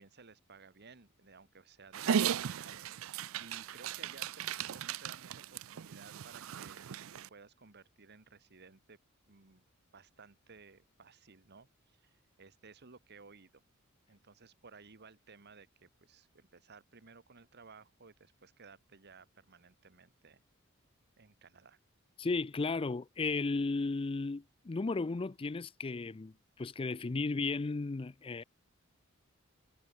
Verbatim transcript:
se les paga bien, de, aunque sea de... y creo que allá te, te da mucha oportunidad para que te puedas convertir en residente mmm, bastante fácil, ¿no? Este, eso es lo que he oído. Entonces por ahí va el tema de que pues empezar primero con el trabajo y después quedarte ya permanentemente en Canadá. Sí, claro. El número uno tienes que, pues, que definir bien eh,